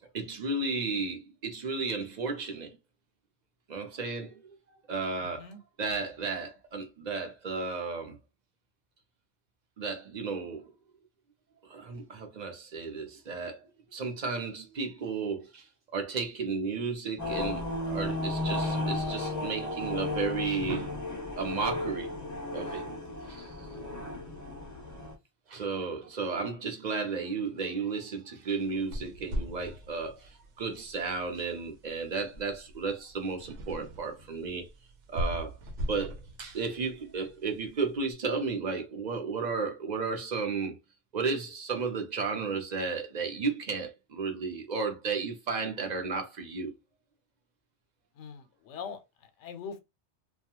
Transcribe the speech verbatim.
It's really it's really unfortunate. You know what I'm saying? Uh, Mm-hmm. that that um, that um, that you know um, how can I say this? That sometimes people are taking music and are it's just it's just making a very a mockery of it. So so I'm just glad that you that you listen to good music and you like uh good sound and and that that's that's the most important part for me. Uh, but if you if, if you could please tell me like what what are what are some what is some of the genres that that you can't really or that you find that are not for you? Mm, well, I, I love.